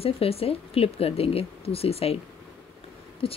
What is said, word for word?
से फिर से फ्लिप कर देंगे दूसरी साइड। तो